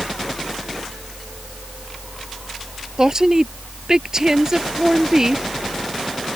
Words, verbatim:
Thought I need big tins of corned beef.